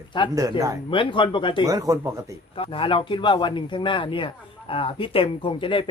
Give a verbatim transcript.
เดินได้เหมือนคนปกติเหมือนคนปกตินะเราคิดว่าวันหนึ่งข้างหน้าเนี่ยพี่เต็มคงจะได้